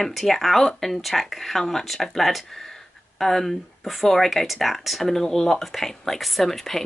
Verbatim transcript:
empty it out and check how much I've bled um, before I go to that. I'm in a lot of pain, like so much pain.